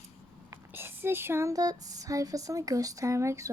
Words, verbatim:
Size şu anda sayfasını göstermek zorundayım.